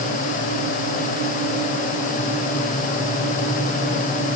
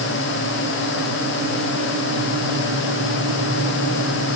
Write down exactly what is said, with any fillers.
(no speech)